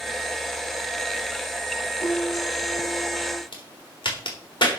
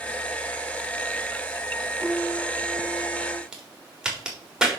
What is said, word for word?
(no speech)